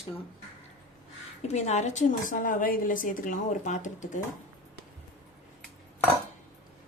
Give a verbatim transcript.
இப்போ இந்த அரைச்ச மசாலாவை இதில் சேர்த்துக்கலாம் ஒரு பாத்திரத்துக்கு.